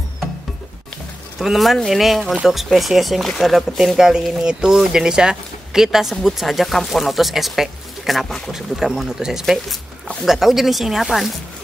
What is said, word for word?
Teman-teman, ini untuk spesies yang kita dapetin kali ini itu jenisnya kita sebut saja Camponotus S P. Kenapa aku sebut Camponotus S P? Aku nggak tahu jenisnya ini apaan.